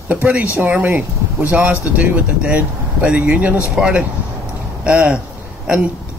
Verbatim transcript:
The British Army was asked to do with the dead by the Unionist Party, uh, and